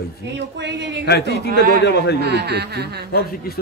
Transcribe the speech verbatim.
এই ও করে গেলে হ্যাঁ তিন তিনটা দরজার মাথায় জুড়ে হচ্ছে সব